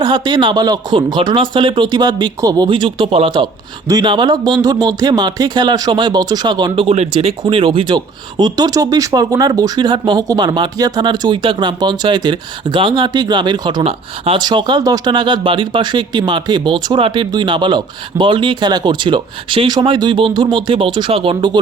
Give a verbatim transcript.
হাতে নাবালক্ষণ, ঘটনাস্থলে প্রতিবাদ বিক্ষোভ, অভিযুক্ত পলাতক। দুই নাবালক বন্ধুর মধ্যে মাঠে খেলার সময় বচসা গণ্ডগোলের জেরে খুনের অভিযোগ। উত্তর চব্বিশ পরগনার বসিরহাট মহকুমার মাটিয়া থানার চৈতা গ্রাম পঞ্চায়েতের গাংআটি গ্রামের ঘটনা। আজ সকাল দশটা নাগাদ বাড়ির পাশে একটি মাঠে বছর আটের দুই নাবালক বল নিয়ে খেলা করছিল। সেই সময় দুই বন্ধুর মধ্যে বচসা গণ্ডগোল